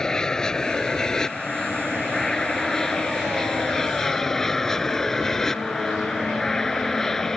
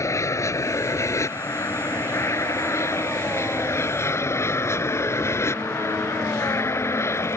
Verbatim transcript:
(no speech)